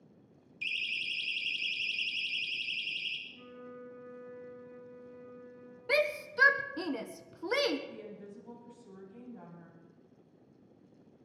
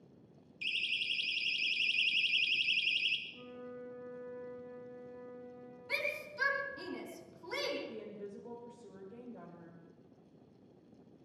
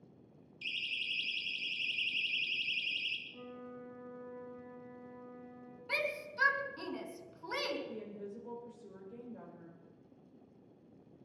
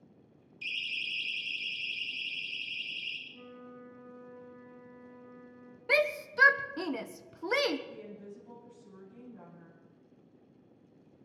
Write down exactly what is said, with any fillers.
Mister Penis, please! The invisible pursuer gained on her.